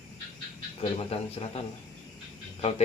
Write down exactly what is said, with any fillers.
Kalimantan Selatan. Kalau